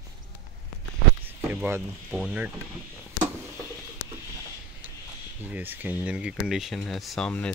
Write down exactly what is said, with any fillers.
इसके बाद बोनट, ये इसके इंजन की कंडीशन है। सामने